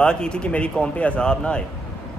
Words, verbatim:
दुआ की थी कि मेरी कौम पे अज़ाब ना आए।